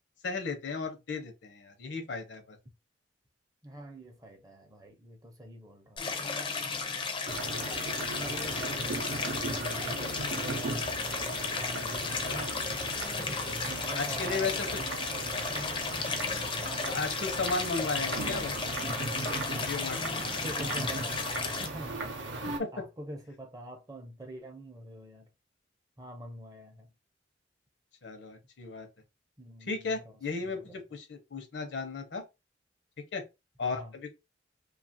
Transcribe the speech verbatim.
सह लेते हैं और दे देते हैं यार, यही फायदा है बस। हाँ ये फायदा है भाई, ये तो सही बोल रहा हूँ। आज के लिए वैसे कुछ, आज कुछ सामान मंगवाया है क्या आपको कैसे पता, आप तो अंतर्यामी हो रहे हो यार। हाँ मंगवाया है। चलो अच्छी बात है। ठीक है, हम्म, यही मैं मुझे पूछ पूछना जानना था। ठीक है, और हाँ कभी